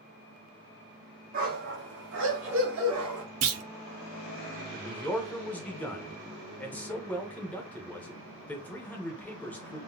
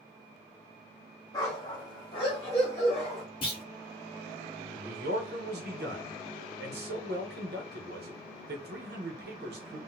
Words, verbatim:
The Yorker was begun, and so well conducted was it that three hundred papers